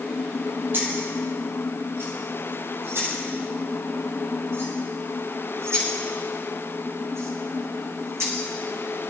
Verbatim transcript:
(no speech)